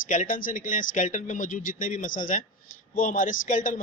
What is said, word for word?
Skeleton से निकले हैं। स्केलेटन में मौजूद जितने भी मसल्स हैं वो हमारे स्केलेटल